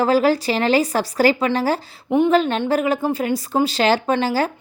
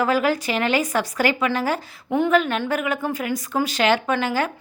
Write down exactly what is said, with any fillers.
தகவல்கள் சேனலை சப்ஸ்கிரைப் பண்ணுங்கள். உங்கள் நண்பர்களுக்கும் ஃப்ரெண்ட்ஸுக்கும் ஷேர் பண்ணுங்கள்.